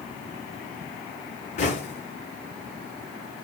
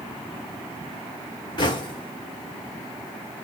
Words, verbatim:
(no speech)